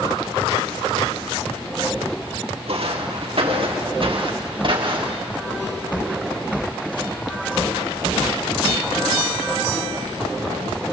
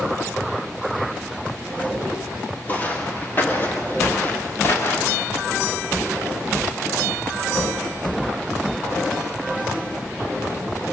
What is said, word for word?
(no speech)